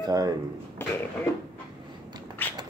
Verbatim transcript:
time. So.